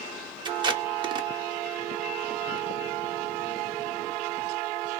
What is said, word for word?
(no speech)